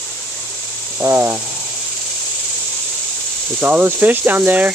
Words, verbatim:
Uh, there's all those fish down there.